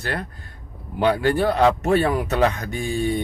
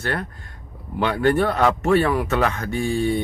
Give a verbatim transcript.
Ya, maknanya apa yang telah di